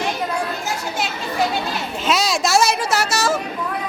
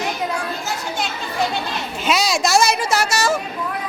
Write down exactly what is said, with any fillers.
হ্যাঁ দাদা একটু তাকাও।